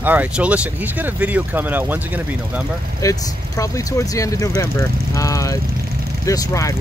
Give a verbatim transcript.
All right, so listen, he's got a video coming out. When's it going to be, November? It's probably towards the end of November, uh, this ride.